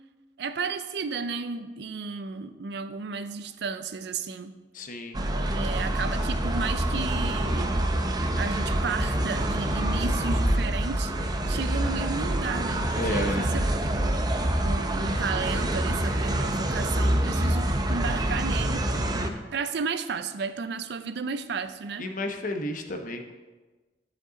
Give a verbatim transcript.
É parecida, né, em, em, em algumas instâncias, assim. Sim. É, acaba que por mais que a gente parta de inícios diferentes, chega no mesmo lugar, né? É. Você um talento ali, você tem uma vocação, precisa embarcar nele para ser mais fácil, vai tornar a sua vida mais fácil, né? E mais feliz também.